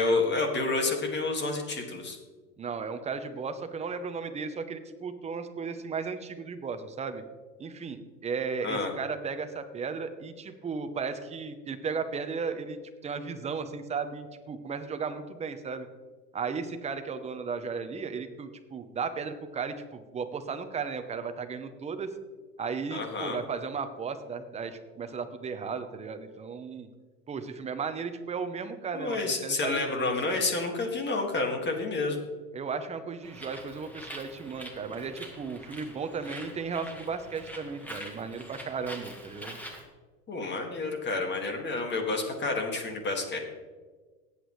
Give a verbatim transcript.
Eu, é, o Bill Russell que ganhou os onze títulos. Não, é um cara de Boston, só que eu não lembro o nome dele, só que ele disputou umas coisas assim mais antigas de Boston, sabe? Enfim, é, ah. esse cara pega essa pedra e, tipo, parece que ele pega a pedra e ele, tipo, tem uma visão, assim, sabe? E, tipo, começa a jogar muito bem, sabe? Aí esse cara que é o dono da joalheria, ele, tipo, dá a pedra pro cara e, tipo, vou apostar no cara, né? O cara vai estar tá ganhando todas, aí, uh-huh. tipo, vai fazer uma aposta, dá, aí tipo, começa a dar tudo errado, tá ligado? Então... Pô, esse filme é maneiro e, tipo, é o mesmo cara, né? Mas, você lembra o nome? Não, esse eu nunca vi, não, cara. Eu nunca vi mesmo. Eu acho que é uma coisa de joia, depois eu vou pesquisar e te mando, cara. Mas é, tipo, um filme bom também e tem relação com basquete também, cara. É maneiro pra caramba, entendeu? Pô, maneiro, cara. Maneiro mesmo. Eu gosto pra caramba de filme de basquete.